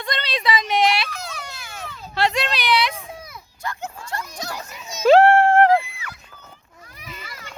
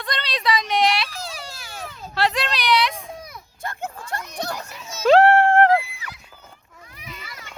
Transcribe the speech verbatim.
Hazır mıyız dönmeye? Hazır mıyız? Çok hızlı, çok çok.